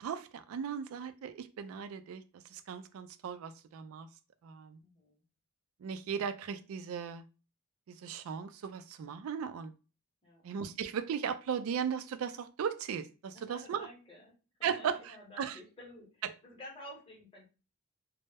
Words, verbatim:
Auf der anderen Seite, ich beneide dich. Das ist ganz, ganz toll, was du da machst. Ähm, Mhm. nicht jeder kriegt diese diese Chance, so was zu machen und Ja. ich muss dich wirklich applaudieren, dass du das auch durchziehst, dass du das machst. Danke. Genau, genau das. Ich bin das ist ganz aufregend, wenn